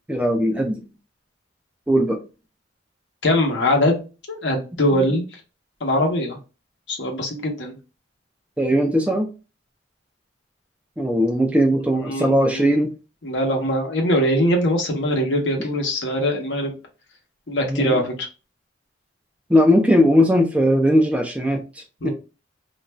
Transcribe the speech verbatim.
يا راجل قد. قول بقى. كم عدد الدول العربية؟ سؤال بسيط جدا. تقريبا تسعة، أو ممكن يكون تم- سبعة مم. وعشرين. لا لا، هما يا ابني قليلين يا ابني، مصر المغرب ليبيا تونس العراق المغرب. لا كتير أوي على فكرة. لا، ممكن يبقوا مثلا في رينج العشرينات.